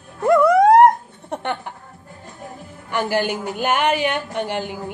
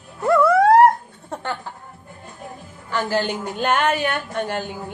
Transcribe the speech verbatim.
Ang galing nila, ya. Ang galing nila.